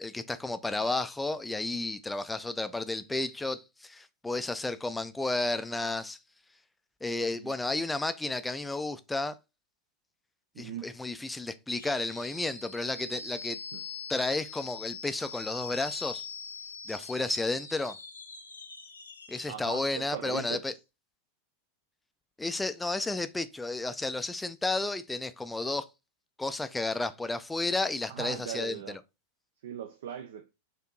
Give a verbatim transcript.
el que estás como para abajo y ahí trabajás otra parte del pecho, podés hacer con mancuernas. Eh, bueno, hay una máquina que a mí me gusta, y Ujú. es muy difícil de explicar el movimiento, pero es la que, te- la que traes como el peso con los dos brazos, de afuera hacia adentro. Esa está Ajá, ¿es buena, para pero bueno, bíceps? depe- ese, no, ese es de pecho, eh, o sea, lo haces sentado y tenés como dos cosas que agarrás por afuera y las traes Ajá, ya, hacia ya, ya. adentro. Sí, los flies.